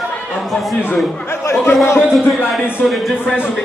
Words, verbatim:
I'm confused though. Okay, we're going to do it like this so the difference will be